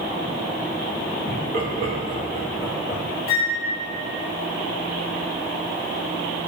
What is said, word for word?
(no speech)